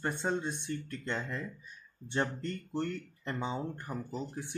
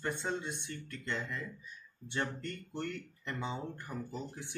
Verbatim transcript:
Special receipt क्या है? जब भी कोई अमाउंट हमको किसी